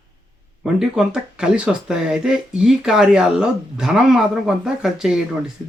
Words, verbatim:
వంటివి కొంత కలిసి వస్తాయి. అయితే ఈ కార్యాల్లో ధనం మాత్రం కొంత ఖర్చు అయ్యేటువంటి స్థితి